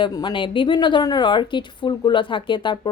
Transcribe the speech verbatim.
মানে বিভিন্ন ধরনের অর্কিড ফুলগুলো থাকে, তারপর